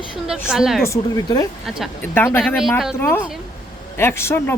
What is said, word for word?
সুন্দর কালার, সুন্দর সুটের ভিতরে। আচ্ছা, দাম রাখা মাত্র একশো